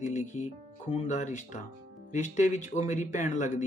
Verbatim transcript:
ਦੀ ਲਿਖੀ ਖੂਨ ਦਾ ਰਿਸ਼ਤਾ। ਰਿਸ਼ਤੇ ਵਿੱਚ ਉਹ ਮੇਰੀ ਭੈਣ ਲੱਗਦੀ